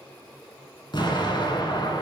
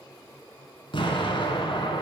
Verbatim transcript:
(no speech)